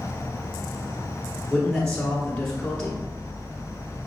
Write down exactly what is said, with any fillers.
Wouldn't that solve the difficulty?